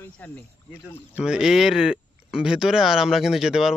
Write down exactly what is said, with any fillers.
এর ভেতরে আর আমরা কিন্তু যেতে পারবো